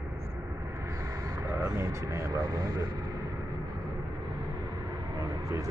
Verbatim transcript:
Uh, I mean, tinha, bro. Vamos ver. Vamos ver.